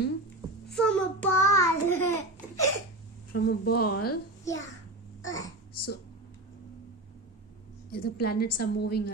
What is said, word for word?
Hmm? From a ball. From a ball? Yeah. So, if the planets are moving